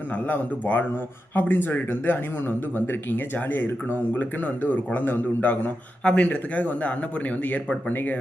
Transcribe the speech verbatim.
நல்லா வந்து வாழணும் அப்படின்னு சொல்லிட்டு வந்து ஹனிமூன் வந்து வந்திருக்கீங்க, ஜாலியாக இருக்கணும், உங்களுக்குன்னு வந்து ஒரு குழந்தை வந்து உண்டாகணும் அப்படின்றதுக்காக வந்து அன்னபூர்ணி வந்து ஏற்பாடு பண்ணி